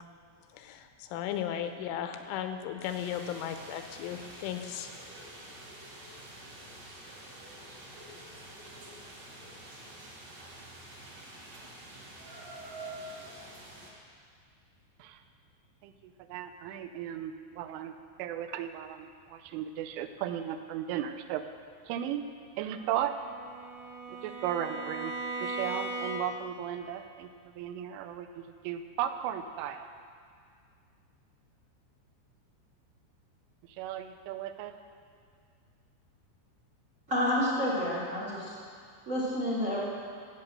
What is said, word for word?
So anyway, yeah, I'm gonna yield the mic back to you. Thanks. Thank you for that. I am, well, I'm, bear with me while I'm washing the dishes, cleaning up from dinner. So, Kenny, any thoughts? We'll just go around the room. Michelle, and welcome, Glenda. Thank you for being here. Or we can just do popcorn style. Michelle, are you still with us? Uh, I'm still here. I'm just listening there.